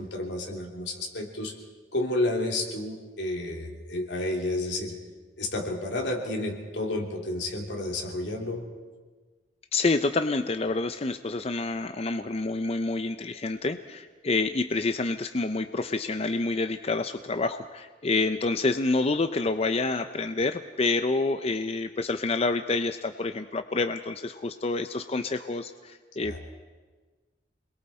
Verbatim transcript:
preguntar más en algunos aspectos. ¿Cómo la ves tú eh, eh, a ella? Es decir, ¿está preparada? ¿Tiene todo el potencial para desarrollarlo? Sí, totalmente. La verdad es que mi esposa es una, una mujer muy, muy, muy inteligente, eh, y precisamente es como muy profesional y muy dedicada a su trabajo. Eh, entonces, no dudo que lo vaya a aprender, pero eh, pues al final ahorita ella está, por ejemplo, a prueba. Entonces, justo estos consejos, eh,